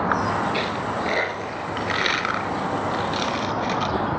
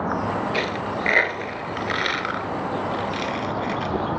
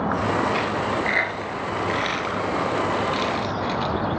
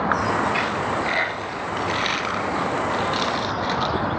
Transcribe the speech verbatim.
(no speech)